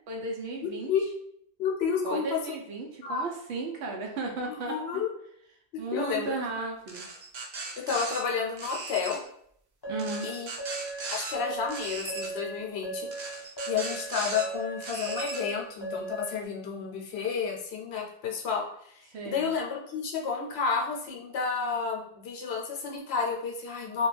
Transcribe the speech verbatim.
Foi em dois mil e vinte? Meu Deus, Foi como passou? dois mil e vinte? Como assim, cara? Uhum. Eu Muito lembro. rápido. Eu tava trabalhando no hotel Uhum. e acho que era janeiro, assim, de dois mil e vinte. E a gente tava com, fazendo um evento, então tava servindo um buffet, assim, né, pro pessoal. E daí eu Sei. lembro que chegou um carro, assim, da vigilância sanitária. Eu pensei, ai, nossa.